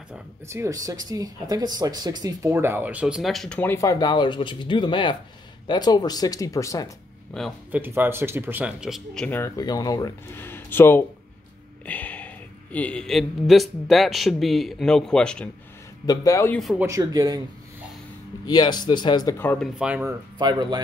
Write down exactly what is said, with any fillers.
I thought it's either sixty, I think it's like sixty-four dollars. So it's an extra twenty-five dollars, which if you do the math, that's over sixty percent. Well, fifty-five, sixty percent, just generically going over it. So it, it, this that should be no question. The value for what you're getting, yes, this has the carbon fiber fiber lamp.